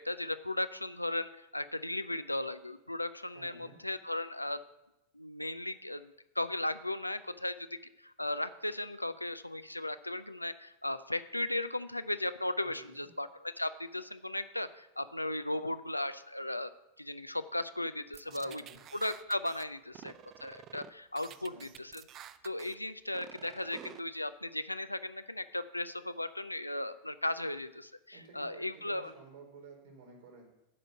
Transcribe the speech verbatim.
এটা যেটা প্রোডাকশন ধরেন একটা ডেলিভারি দেওয়া লাগবে প্রোডাকশনের মধ্যে ধরেন মেইনলি কাউকে লাগবেও না কোথায় যদি রাখতে চান কাউকে শ্রমিক হিসেবে রাখতে পারেন কিন্তু ফ্যাক্টরিটা এরকম থাকবে যে আপনি অটোমেশন জাস্ট বাটনে চাপ দিতেছেন কোন একটা আপনার ওই রোবট গুলো কি জানি সব কাজ করে দিতেছে বা প্রোডাক্টটা বানাই দিতেছে একটা আউটপুট দিতেছে তো এই জিনিসটা দেখা যায় কিন্তু যে আপনি যেখানে থাকেন না কেন একটা প্রেস অফ আ বাটন আপনার কাজ হয়ে যাইতেছে এগুলা সম্ভব বলে আপনি মনে করেন